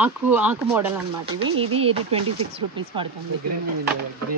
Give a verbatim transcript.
ఆకు ఆకు మోడల్ అన్నమాట. ఇది ఇది ఇది ట్వంటీ సిక్స్ రూపీస్ పడుతుంది.